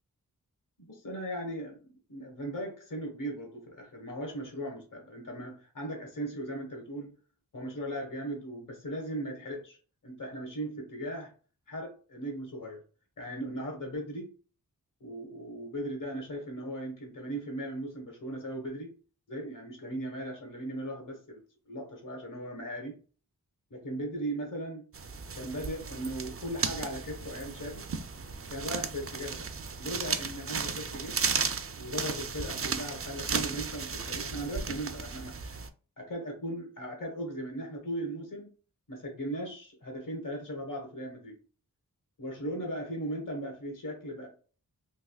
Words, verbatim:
بص انا يعني فان دايك سنه كبير برضه في الاخر، ما هوش مشروع مستقبل. انت ما عندك اسينسيو زي ما انت بتقول، هو مشروع لاعب جامد و- بس لازم ما يتحرقش. انت احنا ماشيين في اتجاه حرق نجم صغير. يعني النهارده بدري، و- وبدري ده انا شايف ان هو يمكن ثمانين في المئة من موسم برشلونه سببه بدري. زي يعني مش لامين يامال، عشان لامين يامال واخد بس اللقطه شويه عشان هو مهاري. لكن بدري مثلا كان بادئ انه كل حاجه على كتفه ايام تشافي، كان رايح في اتجاه ده. لولا ان هانز فليك جه وظبط الفرقه كلها وخلى فيه مومنتم في الفريق، احنا ما عندناش مومنتم. احنا ما- اكاد اكون اكاد اجزم ان احنا طول الموسم ما سجلناش هدفين ثلاثه شبه بعض في ريال مدريد. برشلونه بقى فيه مومنتم، بقى فيه شكل بقى.